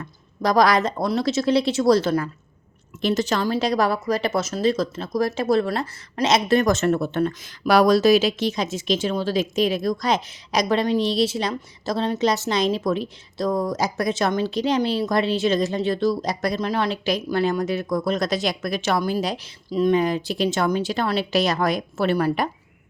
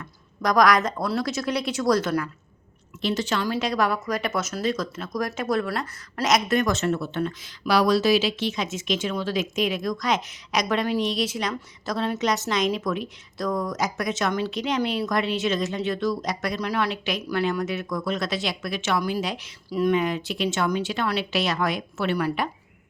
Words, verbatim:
বাবা আদা অন্য কিছু খেলে কিছু বলতো না, কিন্তু চাউমিনটাকে বাবা খুব একটা পছন্দই করতো না, খুব একটা বলবো না, মানে একদমই পছন্দ করতো না। বাবা বলতো এটা কী খাচ্ছিস, কেঁচোর মতো দেখতে, এটা কেউ খায়? একবার আমি নিয়ে গিয়েছিলাম, তখন আমি ক্লাস নাইনে পড়ি, তো এক প্যাকেট চাউমিন কিনে আমি ঘরে নিয়ে চলে গেছিলাম, যেহেতু এক প্যাকেট মানে অনেকটাই, মানে আমাদের কলকাতায় যে এক প্যাকেট চাউমিন দেয়, চিকেন চাউমিন, যেটা অনেকটাই হয় পরিমাণটা।